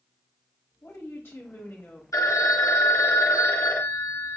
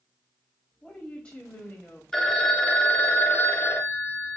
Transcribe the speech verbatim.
What are you two mooning over?